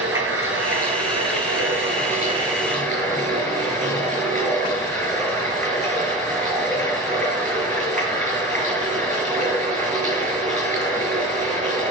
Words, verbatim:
(no speech)